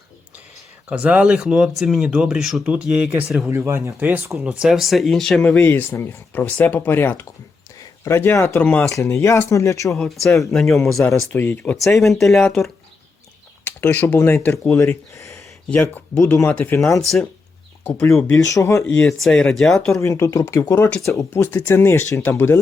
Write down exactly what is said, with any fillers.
Казали хлопці мені добрі, що тут є якесь регулювання тиску, але це все інше ми вияснимо. Про все по порядку. Радіатор масляний, ясно для чого. Це на ньому зараз стоїть оцей вентилятор, той, що був на інтеркулері. Як буду мати фінанси, куплю більшого, і цей радіатор, він тут трубки вкорочиться, опуститься нижче, він там буде